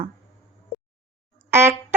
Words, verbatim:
একটা